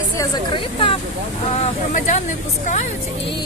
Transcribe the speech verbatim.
Сесія закрита, громадян не пускають і